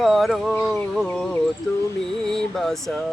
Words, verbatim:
করো তুমি বাসা